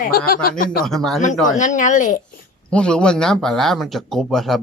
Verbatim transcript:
มามานิดหน่อยมานิดหน่อยงั้นงั้นแหละรู้สึกว่าน้ำปลาร้ามันจะกรุบอะครับ